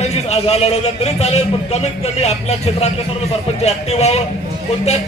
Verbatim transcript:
आज हा लढवला तरी चालेल, पण कमीत कमी आपल्या क्षेत्रातले सर्व सरपंच ऍक्टिव्ह व्हावं. कोणत्या